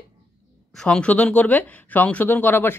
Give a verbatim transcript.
সংশোধন করবে, সংশোধন করার পর